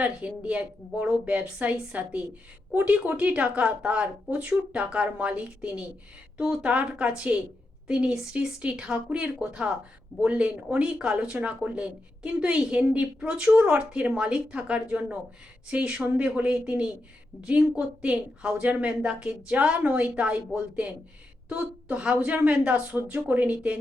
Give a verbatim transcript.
আর Henry এক বড় ব্যবসায়ীর সাথে কোটি কোটি টাকা, তার প্রচুর টাকার মালিক তিনি। তো তার কাছে তিনি শ্রী শ্রী ঠাকুরের কথা বললেন, অনেক আলোচনা করলেন, কিন্তু এই হেনরি প্রচুর অর্থের মালিক থাকার জন্য সেই সন্ধে হলেই তিনি ড্রিঙ্ক করতেন, হাউজারম্যানদাকে যা নয় তাই বলতেন। তো হাউজারম্যানদা সহ্য করে নিতেন।